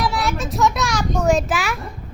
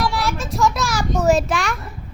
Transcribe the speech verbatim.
আমার একটা ছোট আপু এটা।